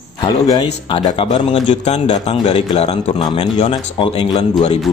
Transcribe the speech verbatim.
Halo guys, ada kabar mengejutkan datang dari gelaran turnamen Yonex All England dua ribu dua puluh